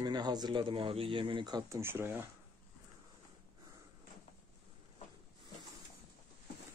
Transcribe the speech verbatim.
Yemini hazırladım abi. Yemini kattım şuraya.